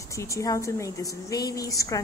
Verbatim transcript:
to teach you how to make this very scrunchy